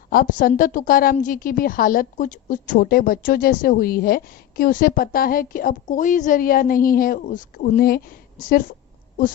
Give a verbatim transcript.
अब संत तुकाराम जी की भी हालत कुछ उस छोटे बच्चों जैसे हुई है कि उसे पता है कि अब कोई ज़रिया नहीं है उस उन्हें सिर्फ उस